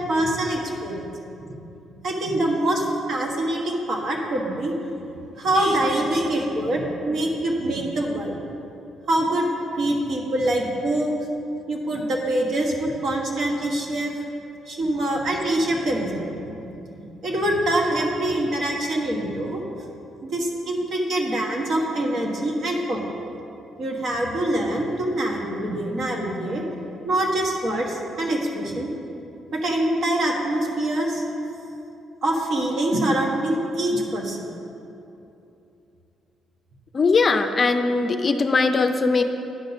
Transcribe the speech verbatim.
personal experience. I think the most fascinating part would be how dynamic it would make you make the world. How could read people like books? You put the pages would constantly shift, shimmer, and reshape themselves. It would turn every interaction into this intricate dance of energy and form. You'd have to learn to navigate, navigate not just words and expression, but entire atmospheres of feelings surrounding each person. Yeah, and it might also make